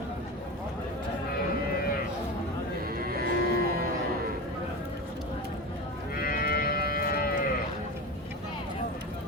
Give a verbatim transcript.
(no speech)